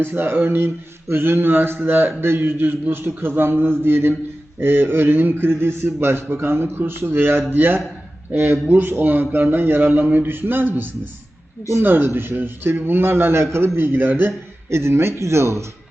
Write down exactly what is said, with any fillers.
Mesela örneğin özel üniversitelerde yüzde yüz burslu kazandınız diyelim, e, öğrenim kredisi, başbakanlık kursu veya diğer e, burs olanaklarından yararlanmayı düşünmez misiniz? Bunları da düşünüyoruz. Tabii bunlarla alakalı bilgiler de edinmek güzel olur.